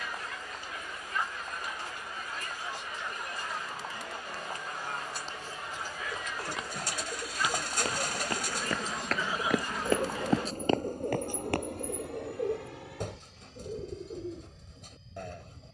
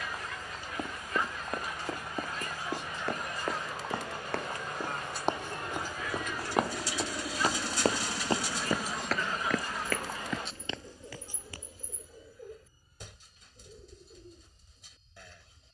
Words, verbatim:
(no speech)